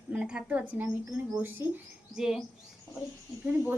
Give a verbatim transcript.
মানে থাকতে পারছি না, আমি একটুখানি বসছি যে একটুখানি